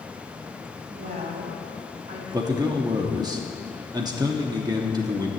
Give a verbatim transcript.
But the girl rose, and turning again to the window,